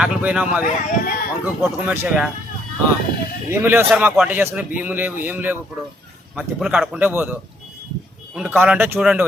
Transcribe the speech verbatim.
ఆకలి పోయినాం మావి వంక కొట్టుకు మెడిసేవా ఏమి లేవు సార్ మాకు వంట చేసుకునే బియ్యం లేవు ఏం లేవు ఇప్పుడు మా తిప్పులు కడుక్కుంటే పోదు ఉండి కావాలంటే చూడండి.